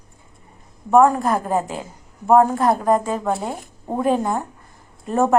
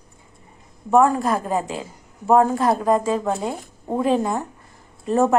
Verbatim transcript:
বন ঘাগরাদের বন ঘাগরাদের বলে উড়ে না লোবা